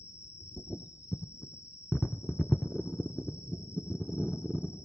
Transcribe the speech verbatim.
(no speech)